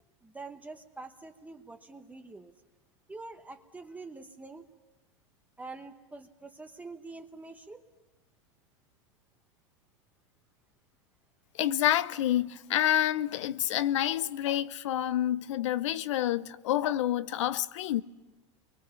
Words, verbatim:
than just passively watching videos. You are actively listening and pos- processing the information. Exactly, and it's a nice break from the visual overload of screen.